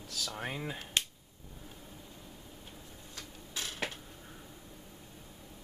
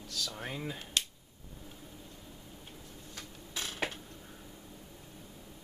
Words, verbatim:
Sign.